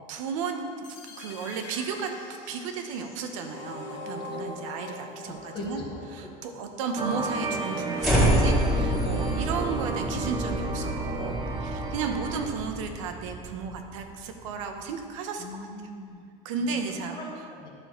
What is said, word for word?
부모 그 원래 비교가 비교 대상이 없었잖아요. 남편분은 이제 아이를 낳기 전까지는 부, 어떤 부모 사이에 좋은 부모 사이인지 뭐 이런 거에 대한 기준점이 없었고 그냥 모든 부모들이 다 내 부모 같았을 거라고 생각하셨을 것 같아요. 근데 이제 자,